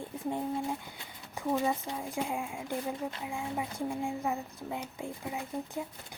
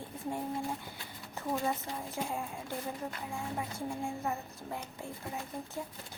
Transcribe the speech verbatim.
इसमें भी मैंने थोड़ा सा जो है टेबल पे पढ़ा है, बाकी मैंने ज़्यादातर बेड पे ही पढ़ा है, क्योंकि